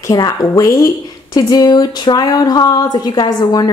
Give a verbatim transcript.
Cannot wait to do try on hauls. If you guys are wondering